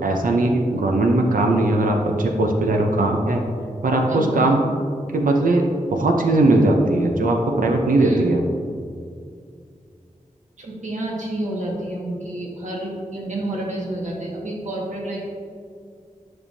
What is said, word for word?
ऐसा नहीं है कि गवर्नमेंट में काम नहीं है, अगर आप अच्छे पोस्ट पे जा रहे हो काम है, पर आपको उस काम के बदले बहुत चीज़ें मिल जाती है जो आपको प्राइवेट नहीं देती है। छुट्टियाँ अच्छी हो जाती हैं उनकी, हर इंडियन हॉलीडेज़ मिल जाते हैं। अभी कॉर्पोरेट लाइफ